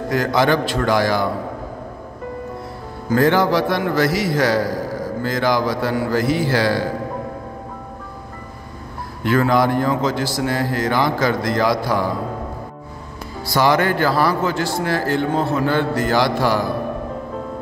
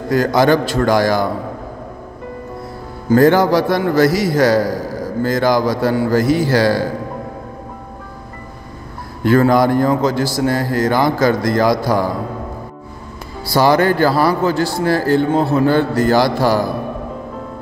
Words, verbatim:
ते अरब छुड़ाया। मेरा वतन वही है, मेरा वतन वही है, यूनानियों को जिसने हैरां कर दिया था, सारे जहां को जिसने इल्म हुनर दिया था।